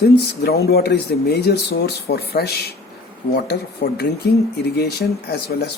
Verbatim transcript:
Since groundwater is the major source for fresh water for drinking, irrigation as well as